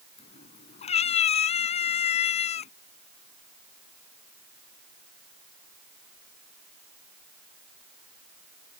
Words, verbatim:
(no speech)